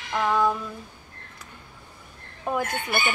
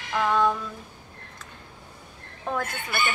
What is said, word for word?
Um, oh, just look at